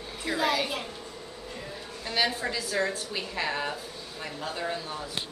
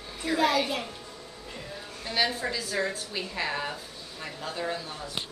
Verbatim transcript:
puree. And then for desserts we have my mother-in-law's